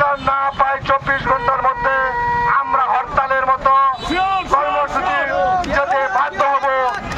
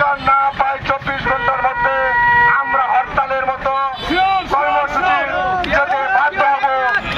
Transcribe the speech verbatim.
না পাই চব্বিশ ঘন্টার মধ্যে আমরা হরতালের মতো কর্মসূচি যেতে বাধ্য হব।